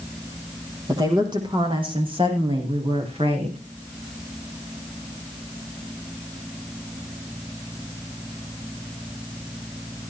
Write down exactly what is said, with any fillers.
But they looked upon us, and suddenly we were afraid.